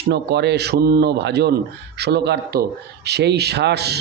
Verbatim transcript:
করে শূন্য ভাজন শ্লোকার্থ। সেই শ্বাস